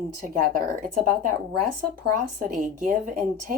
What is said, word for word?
together. It's about that reciprocity, give and take.